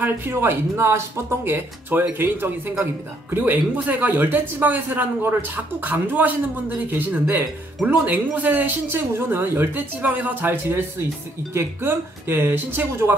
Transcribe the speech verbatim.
할 필요가 있나 싶었던 게 저의 개인적인 생각입니다. 그리고 앵무새가 열대지방의 새라는 거를 자꾸 강조하시는 분들이 계시는데, 물론 앵무새의 신체 구조는 열대지방에서 잘 지낼 수 있, 있게끔 예, 신체 구조가